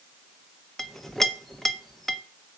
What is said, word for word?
(no speech)